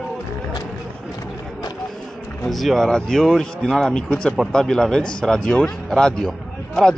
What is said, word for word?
Bună ziua, radiouri, din alea micuțe portabile aveți? Radiouri? Radio. Radio.